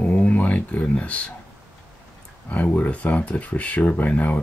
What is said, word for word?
Oh my goodness. I would have thought that for sure by now